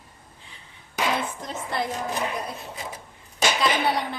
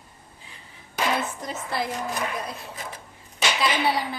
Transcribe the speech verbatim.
May stress tayo mga guys. Kain na lang na.